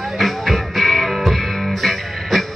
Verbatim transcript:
(no speech)